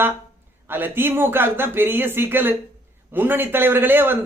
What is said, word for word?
அதுல திமுகவுக்கு தான் பெரிய சிக்கல். முன்னணி தலைவர்களே வந்து